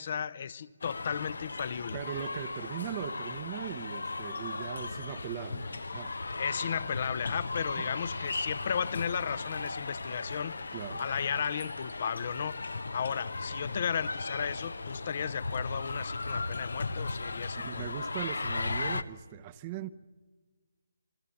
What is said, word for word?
esa es totalmente infalible. Pero lo que determina, lo determina y, este, y ya es inapelable. Ah. Es inapelable, ajá, pero digamos que siempre va a tener la razón en esa investigación, claro, al hallar a alguien culpable o no. Ahora, si yo te garantizara eso, ¿tú estarías de acuerdo aún así con la pena de muerte o seguirías en... Me gusta el escenario, este, así de